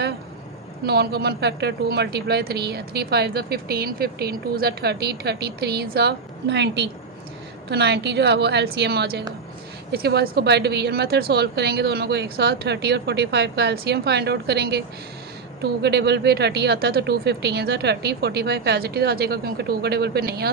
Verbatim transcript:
Non common factor to multiply three है, three five ज़ा fifteen, fifteen to ज़ा thirty, thirty three ज़ा ninety, तो नाइन्टी जो है वो एलसीएम आ जाएगा। इसके बाद इसको बाय डिवीजन मेथड सॉल्व करेंगे दोनों को एक साथ। थर्टी और फोर्टी फाइव का एलसीएम फाइंड आउट करेंगे। टू के टेबल पे थर्टी आता है तो टू फिफ्टीन ज़ा thirty, forty five as it is आ जाएगा क्योंकि टू के टेबल पे नहीं आता।